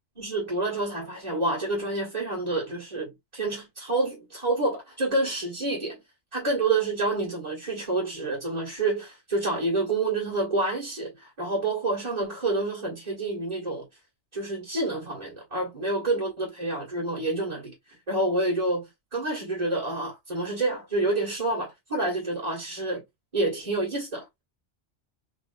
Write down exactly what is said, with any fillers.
就是读了之后才发现，哇，这个专业非常的就是偏操操操作吧，就更实际一点。它更多的是教你怎么去求职，怎么去就找一个公共政策的关系，然后包括上的课都是很贴近于那种就是技能方面的，而没有更多的培养就是那种研究能力。然后我也就刚开始就觉得啊，怎么是这样，就有点失望吧。后来就觉得啊，其实也挺有意思的。